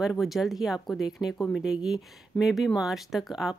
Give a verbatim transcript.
पर वो जल्द ही आपको देखने को मिलेगी। मे बी मार्च तक आप